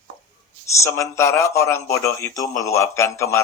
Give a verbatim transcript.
Sementara orang bodoh itu meluapkan kemarahan